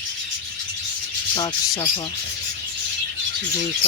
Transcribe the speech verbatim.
কাঠ সাফা দুই